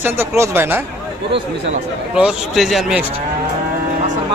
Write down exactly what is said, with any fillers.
তো ক্রস ভাই না? ক্রস মিশন আছে, ক্রস ফ্রিজিয়ান মিক্সড।